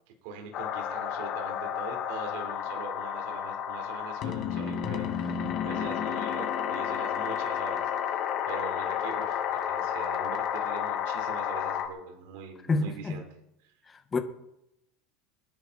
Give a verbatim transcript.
que cogen y conquistan absolutamente todo y todo se vuelve un solo, una sola, una sola nación, un solo imperio. Pues y así puede ser las muchas horas. Pero mira que uf, alcancé a invertirle muchísimas horas a ese juego, es muy, muy viciante. Bueno,